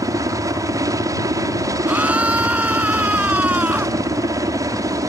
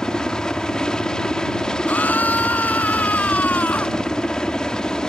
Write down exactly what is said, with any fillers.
(no speech)